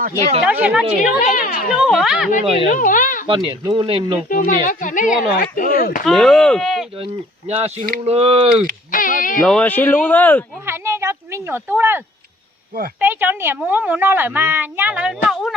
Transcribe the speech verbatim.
cháu sẽ nó chỉ luôn chỉ luôn hả chỉ luôn hả con nhện luôn lên nục con nhện chua nó nhớ nhà xí lu luôn nó xí lu thôi hãy nên cho mình nhỏ tu đâu bây cháu nhện muốn muốn nó lại mà nhà là nó